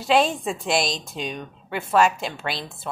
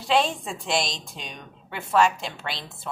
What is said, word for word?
Today is the day to reflect and brainstorm